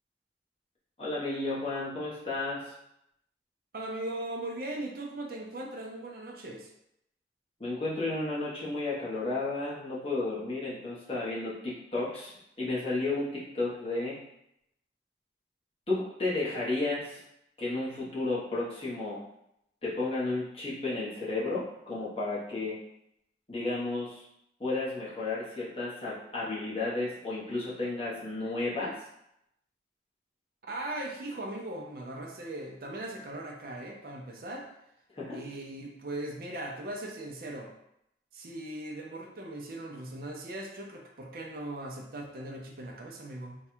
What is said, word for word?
Hola, amiguillo Juan, ¿cómo estás? Hola amigo, muy bien. ¿Y tú cómo te encuentras? Muy buenas noches. Me encuentro en una noche muy acalorada, no puedo dormir, entonces estaba viendo TikToks y me salió un TikTok de ¿tú te dejarías que en un futuro próximo te pongan un chip en el cerebro como para que, digamos, puedas mejorar ciertas hab- habilidades o incluso tengas nuevas? Ay, hijo amigo, me agarraste. También hace calor acá, ¿eh? Para empezar. Y pues mira, te voy a ser sincero. Si de morrito me hicieron resonancias, yo creo que ¿por qué no aceptar tener un chip en la cabeza, amigo?